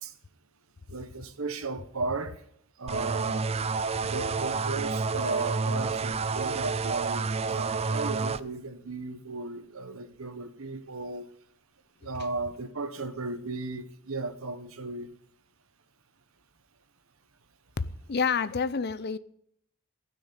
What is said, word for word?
like a special park uh, that operates uh, magic one uh, elevator you can be for uh, like younger people. Uh, the parks are very big. Yeah, tell me, sorry. Yeah, definitely.